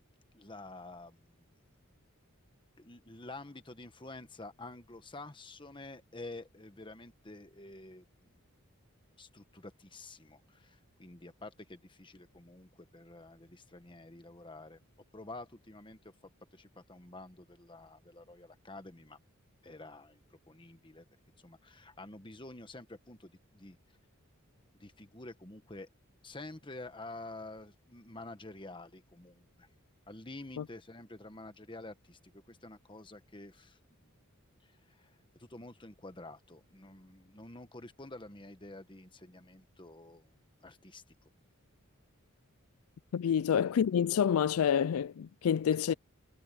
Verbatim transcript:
la, l'ambito di influenza anglosassone è veramente eh, strutturatissimo, quindi a parte che è difficile comunque per uh, degli stranieri lavorare. Ho provato ultimamente, ho partecipato a un bando della, della Royal Academy, ma era improponibile, perché insomma hanno bisogno sempre appunto di, di, di figure comunque sempre uh, manageriali, comunque al limite sempre tra manageriale e artistico, e questa è una cosa che è tutto molto inquadrato, non, non, non corrisponde alla mia idea di insegnamento artistico. Capito, e quindi insomma, cioè, che intenzione